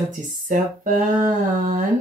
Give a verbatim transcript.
twenty-seven